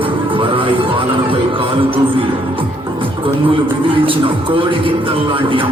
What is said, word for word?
పరాయి పాలనపై కాలు దువ్వి కొమ్ములు విదిలించిన కోడి గిత్తల్లాంటి